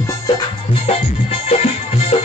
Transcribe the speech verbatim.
(no speech)